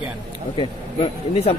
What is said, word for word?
Okay, ini sampai